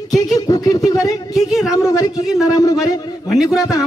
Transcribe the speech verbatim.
के के कुकीर्ति गरे, के के राम्रो गरे, के के नराम्रो गरे भन्ने कुरा त